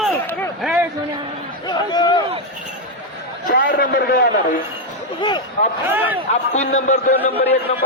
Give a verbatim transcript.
चार नंबर गया ना भाई. आप तीन नंबर, दो नंबर, एक नंबर